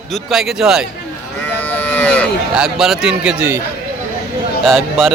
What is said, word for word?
দুধ কয় কেজি হয়? একবারে তিন কেজি। একবারে